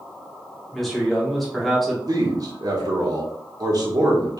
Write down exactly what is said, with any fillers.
Mister Young was perhaps a... These, after all, are subordinate